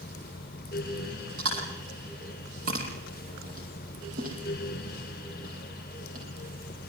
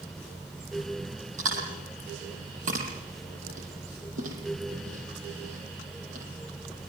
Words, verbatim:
(no speech)